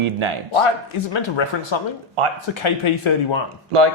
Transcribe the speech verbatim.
weird names. What? Is it meant to reference something? Like, it's a K P thirty-one. Like,